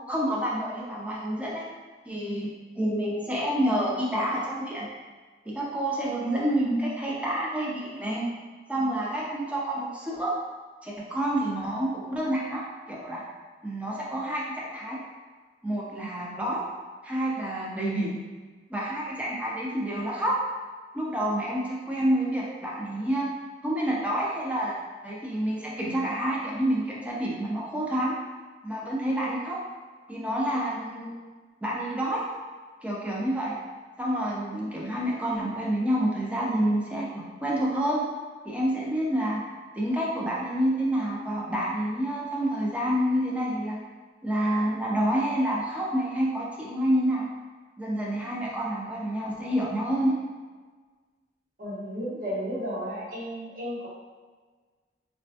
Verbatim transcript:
không có bà nội hay bà ngoại hướng dẫn ấy, thì thì mình sẽ nhờ y tá ở trong viện, thì các cô sẽ hướng dẫn mình cách thay tã, thay bỉm này, xong là cách cho con bú sữa. Trẻ con thì nó cũng đơn giản lắm, kiểu là nó sẽ có hai cái trạng thái, một là đói, hai là đầy bỉm, và hai cái trạng thái đấy thì đều là khóc. Lúc đầu mà em chưa quen với việc bạn ấy không biết là đói hay là đấy thì mình sẽ kiểm tra cả hai, kiểu như mình kiểm tra bỉm mà nó khô thoáng mà vẫn thấy bạn ấy khóc thì nó là bạn ấy đói, kiểu kiểu như vậy. Xong rồi kiểu hai mẹ con làm quen với nhau một thời gian thì mình sẽ quen thuộc hơn, thì em sẽ biết là tính cách của bạn ấy như thế nào, và bạn ấy trong thời gian như thế này thì là là là đói hay là khóc này, hay khó chịu hay như thế nào. Dần dần thì hai mẹ con làm quen với nhau sẽ hiểu nhau hơn ấy. Ừ, lúc về lúc đầu là em em có